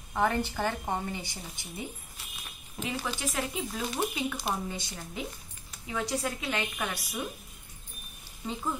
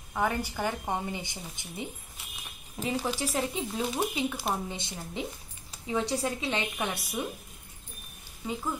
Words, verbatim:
Orange colour combination వచ్చింది. దీనికి వచ్చేసరికి బ్లూ పింక్ కాంబినేషన్ అండి. ఇవి వచ్చేసరికి లైట్ కలర్స్. మీకు